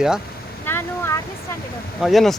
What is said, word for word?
ನಾನು ಆರನೇ ಸ್ಟ್ಯಾಂಡರ್ಡ್. ಏನು